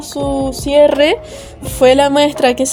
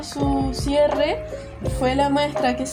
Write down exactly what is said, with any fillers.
su cierre fue la maestra que